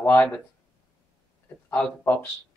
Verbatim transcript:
why, but out of the box.